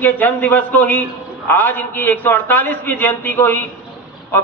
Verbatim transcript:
के जन्म दिवस को ही, आज इनकी एक सौ अड़तालीसवीं जयंती को ही